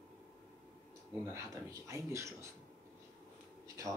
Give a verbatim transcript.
Und dann hat er mich eingeschlossen. Ich kam